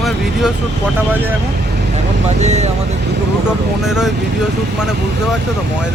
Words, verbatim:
Video shoot কটা বাজে এখন? এখন বাজে আমাদের দুটো পনেরোয় ভিডিও শ্যুট, মানে বুঝতে পারছো তো ময়দা